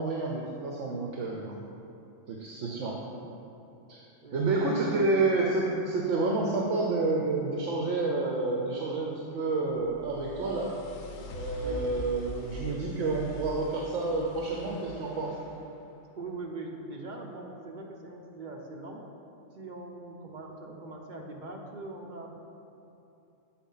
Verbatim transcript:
On est en route, là, ça, donc, euh, c'est c'est sûr. Eh ben, écoute, c'était c'est- c'était vraiment sympa de- de- d'échanger euh, d'échanger un petit peu euh, avec toi, là. Euh, je me dis qu'on pourra refaire ça euh, prochainement. Qu'est-ce que tu en penses? Oui, oui, oui. Déjà, bon, c'est vrai que c'est un sujet assez long. Si on commence, on commençait à débattre, on va